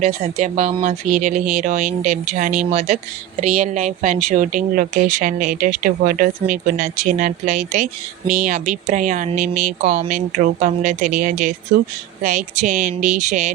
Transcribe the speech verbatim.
Satyabhama serial heroine Debjani modak real life and shooting location latest photos మీకు నచ్చినట్లయితే మీ అభిప్రాయాన్ని మీ కామెంట్ రూపంలో తెలియజేస్తూ లైక్ చేయండి, షేర్